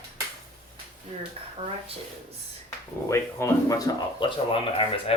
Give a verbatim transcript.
your crutches. Wait, hold on. Watch how watch how long my arm is. I